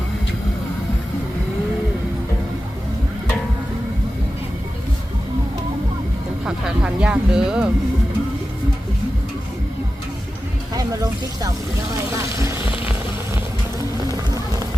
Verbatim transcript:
เป็นผักหาทานยากเด้อให้มาลงติ๊กต็อกยังไงบ้าง